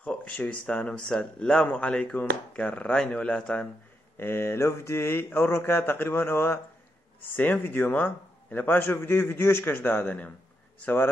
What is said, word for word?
خۆ شەویستانم سەلام عەلەیکوم کە ڕای وڵاتان لەو ڤیدیۆی ئەو ڕۆکە تقریبان ئەوە سێم ڤیدیۆمە لە پاشەوە ڤیدیۆی ڤیدیۆش کەش دادەنێم سەوارە